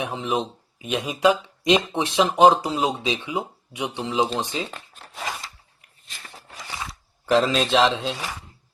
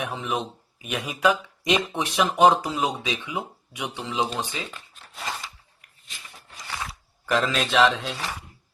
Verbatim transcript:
हम लोग यहीं तक। एक क्वेश्चन और तुम लोग देख लो जो तुम लोगों से करने जा रहे हैं।